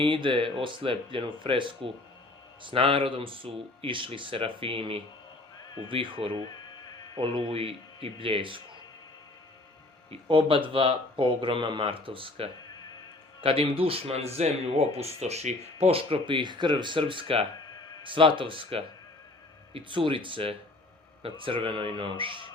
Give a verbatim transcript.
ide oslepljenu fresku, s narodom su išli serafimi u vihoru, oluji i bljesku. I oba dva pogroma martovska, kad im dušman zemlju opustoši, poškropi ih krv srpska, svatovska i curice na crvenoj noši.